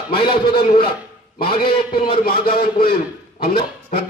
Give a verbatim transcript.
మహిళా సోదరులు కూడా మాకే చెప్తున్నారు, మరి మాకు కావాలనుకోలేదు అందరూ